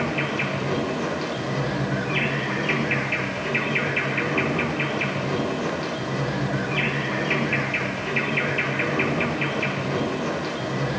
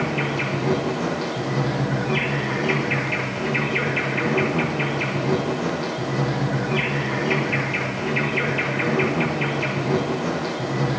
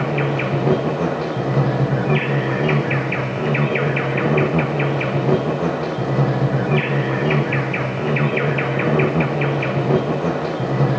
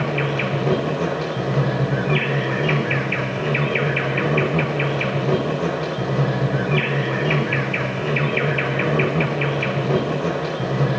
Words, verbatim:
(no speech)